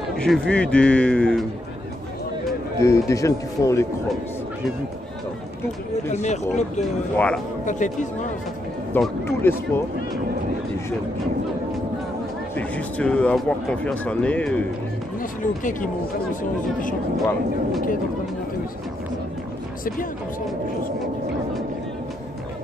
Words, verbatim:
J'ai vu des, des, des jeunes qui font les crosses. J'ai vu dans tous les le meilleur sports. Club de voilà. d'athlétisme. Hein, dans tous les sports, il y a des jeunes qui vont. C'est juste euh, avoir confiance en eux. Euh... Non, c'est le hockey qui monte, parce que ils étaient champions. Voilà. Le hockey est en train de monter aussi. C'est bien comme ça, quelque chose.